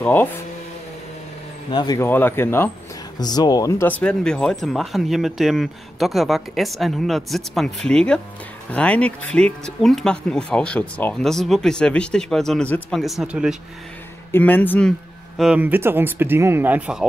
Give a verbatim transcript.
drauf. Nervige Rollerkinder. So, und das werden wir heute machen hier mit dem Doktor Wack S hundert Sitzbankpflege. Reinigt, pflegt und macht einen U V-Schutz drauf. Und das ist wirklich sehr wichtig, weil so eine Sitzbank ist natürlich immensen ähm, Witterungsbedingungen einfach